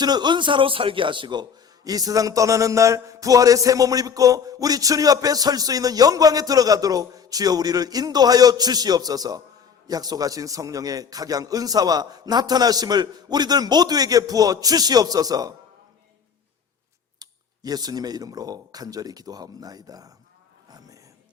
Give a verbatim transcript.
주는 은사로 살게 하시고 이 세상 떠나는 날 부활의 새 몸을 입고 우리 주님 앞에 설 수 있는 영광에 들어가도록 주여 우리를 인도하여 주시옵소서. 약속하신 성령의 각양 은사와 나타나심을 우리들 모두에게 부어 주시옵소서. 예수님의 이름으로 간절히 기도하옵나이다. 아멘.